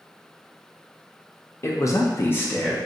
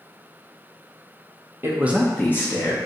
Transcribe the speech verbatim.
It was up these stairs.